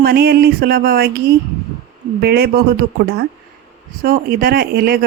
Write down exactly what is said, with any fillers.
ಮನೆಯಲ್ಲಿ ಸುಲಭವಾಗಿ ಬೆಳೆಯಬಹುದು ಕೂಡ. ಸೊ ಇದರ ಎಲೆಗಳು